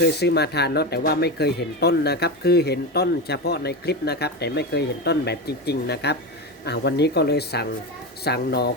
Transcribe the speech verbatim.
เคยซื้อมาทานเนาะแต่ว่าไม่เคยเห็นต้นนะครับคือเห็นต้นเฉพาะในคลิปนะครับแต่ไม่เคยเห็นต้นแบบจริงๆนะครับอ่าวันนี้ก็เลยสั่งสั่งหน่อ